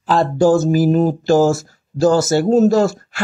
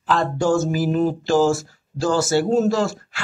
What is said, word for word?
a dos minutos, dos segundos.